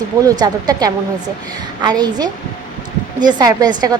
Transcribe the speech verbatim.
বলো চাদরটা কেমন হয়েছে। আর এই যে যে সারপ্রাইজটার কথা